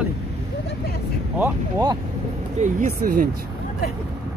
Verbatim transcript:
Ó, ó, que isso, gente.